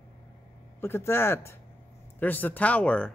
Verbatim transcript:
Look at that. There's the tower.